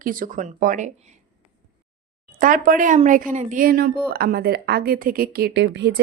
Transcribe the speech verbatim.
কিছুক্ষণ পরে। তারপরে আমরা এখানে দিয়ে নেব আমাদের আগে থেকে কেটে ভেজে